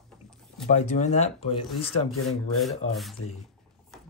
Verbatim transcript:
by doing that, but at least I'm getting rid of the